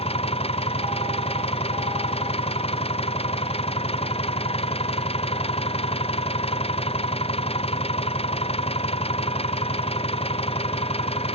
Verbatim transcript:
(no speech)